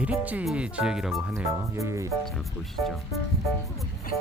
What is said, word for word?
대립지 지역이라고 하네요. 여기 잘 보시죠.